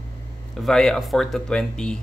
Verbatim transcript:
via a four to twenty